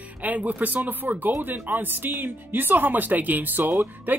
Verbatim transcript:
And with Persona four Golden on Steam, you saw how much that game sold. That